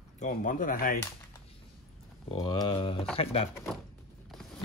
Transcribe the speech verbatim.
Có một món rất là hay của khách đặt